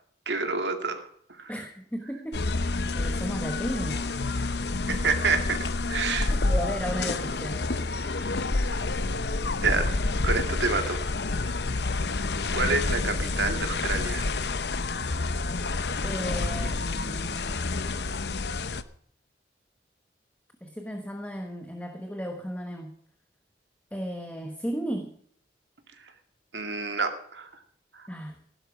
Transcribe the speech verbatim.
Che bruto. Eh, somos latinos. A ver, ahora ya escuché. Ya, con esto te mato. ¿Cuál es la capital de Australia? Eh, estoy pensando en, en la película de Buscando a Nemo. Eh, ¿Sydney? No. Ah,